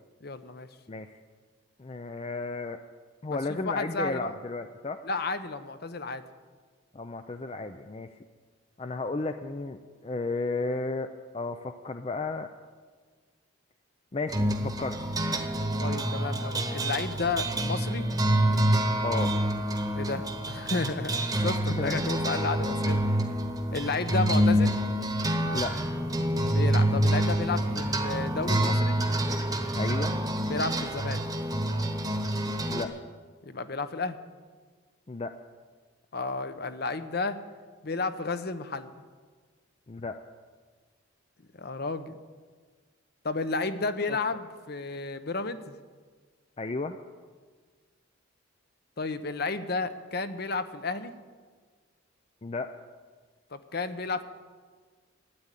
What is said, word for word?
يلا ماشي. ماشي. أه... هو بس شوف لازم واحد لعيب سهل بيلعب بقى. دلوقتي صح؟ لا عادي، لو معتزل عادي. او معتزل عادي ماشي. انا هقول لك مين. اه آه، افكر بقى. ماشي فكرت. طيب تمام أوي. اللعيب ده مصري؟ اه. ايه ده؟ شفت انت هتشوف على العدد الاسئله. اللعيب ده معتزل؟ لا. بيلعب. طب اللعيب ده بيلعب في الدوري المصري؟ ايوه. بيلعب في الزمالك؟ لا. يبقى بيلعب في الاهلي؟ لا. اه يبقى اللعيب ده بيلعب في غزل المحله؟ لا. يا راجل. طب اللعيب ده بيلعب في بيراميدز؟ ايوه. طيب اللعيب ده كان بيلعب في الاهلي؟ لا. طب كان بيلعب